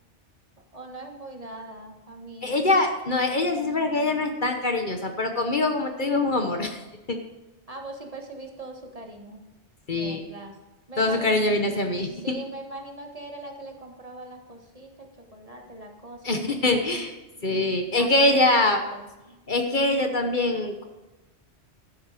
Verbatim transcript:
O no es muy dada a mí. Ella, no, ella sí sabe que ella no es tan cariñosa, pero conmigo, como te digo, es un amor. Ah, vos sí percibís todo su cariño. Sí, Mierda. Me todo su imagino, cariño viene hacia sí, mí. me imagino que era la que le compraba las cositas, el chocolate, la cosa. Sí, es La que ella, regalito. es que ella también